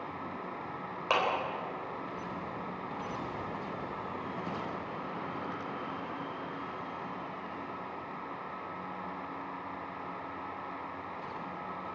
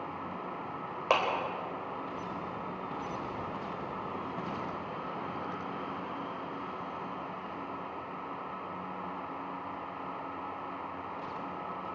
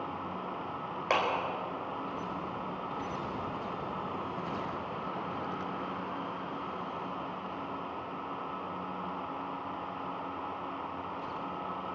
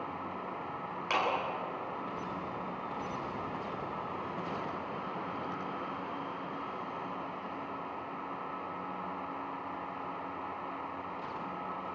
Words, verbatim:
(no speech)